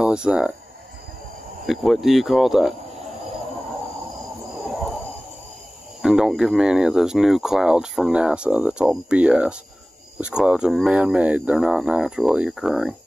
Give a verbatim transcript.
How is that? Like, what do you call that? And don't give me any of those new clouds from NASA. That's all B S. Those clouds are man-made. They're not naturally occurring.